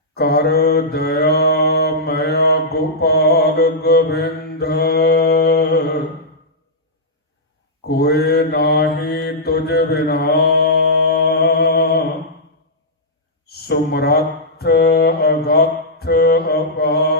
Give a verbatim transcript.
ਕਰ ਦਇਆ ਮਇਆ ਗੋਪਾਲ ਗੋਬਿੰਦ, ਕੋਇ ਨਾਹੀ ਤੁਝ ਬਿਨਾ, ਸੁਮਰੱਥ ਅਗੱਥ ਅਪਾਰ।